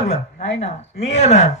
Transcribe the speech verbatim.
नाही ना मी येणार